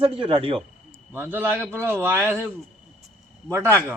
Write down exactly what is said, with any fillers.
અડીજો રાડિયો મને તો લાગે પેલો વાયા છે બટાકા